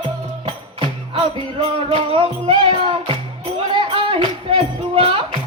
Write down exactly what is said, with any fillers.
আবিৰৰ ৰং লৈ পুৰে আহিছে চোৱা